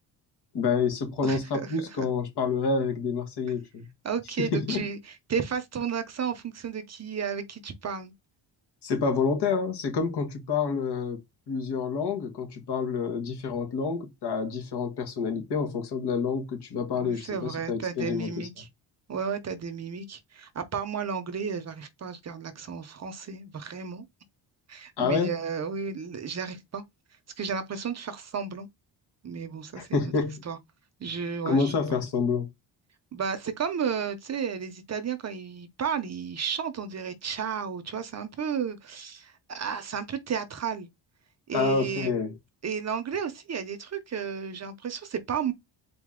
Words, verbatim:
Ben, il se prononcera plus quand je parlerai avec des Marseillais, tu Ok, vois. donc tu t'effaces ton accent en fonction de qui, avec qui tu parles. C'est pas volontaire, hein. C'est comme quand tu parles euh, plusieurs langues, quand tu parles euh, différentes langues, tu as différentes personnalités en fonction de la langue que tu vas parler. Je C'est sais pas si tu vrai, as t'as des expérimenté ça. mimiques. Ouais, ouais, t'as des mimiques. À part moi, l'anglais, euh, j'arrive pas, je garde l'accent français, vraiment. Ah Mais ouais? euh, oui, l- j'arrive pas. Parce que j'ai l'impression de faire semblant. Mais bon, ça, c'est une autre histoire. Je, ouais, Comment je sais ça, faire pas. semblant? Bah, c'est comme, euh, tu sais, les Italiens, quand ils parlent, ils chantent, on dirait ciao, tu vois, c'est un peu, ah, c'est un peu théâtral. Ah, ok. Et, et l'anglais aussi, il y a des trucs, euh, j'ai l'impression, c'est pas.